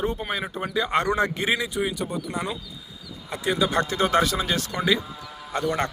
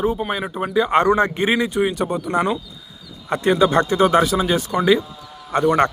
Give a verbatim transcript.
రూపమైనటువంటి అరుణగిరిని చూపించబోతున్నాను. అత్యంత భక్తితో దర్శనం చేసుకోండి. అదిగోండి